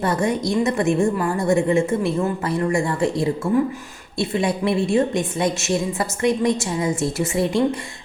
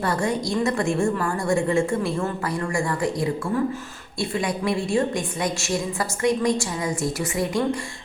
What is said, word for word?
கண்டிப்பாக இந்த பதிவு மாணவர்களுக்கு மிகவும் பயனுள்ளதாக இருக்கும். If you like my video, please like, share and subscribe my channel J two S Rating.